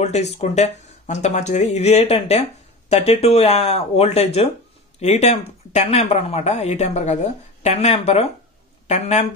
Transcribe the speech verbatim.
Voltage తీసుకుంటే అంత మంచిది. ఇది ఏంటంటే thirty two voltage eight ten hamper అనమాట, ఎయిట్ యాంపర్ కాదు టెన్ యాంపర్ టెన్ యాంప్